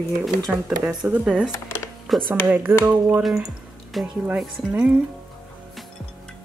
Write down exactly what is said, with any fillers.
We drink the best of the best. Put some of that good old water that he likes in there.